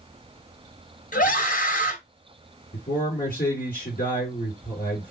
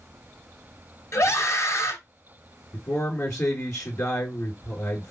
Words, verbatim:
Before Mercedes should die, replied